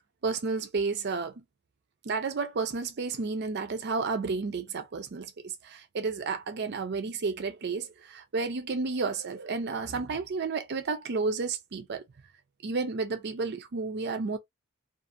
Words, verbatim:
Personal space, uh, that is what personal space mean, and that is how our brain takes our personal space. It is uh, again a very sacred place where you can be yourself, and uh, sometimes even with, with our closest people, even with the people who we are most